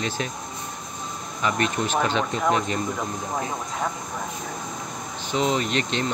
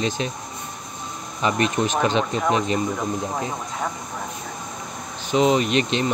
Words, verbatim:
जैसे आप भी चॉइस कर सकते हैं अपने गेम में जाके। सो so, ये गेम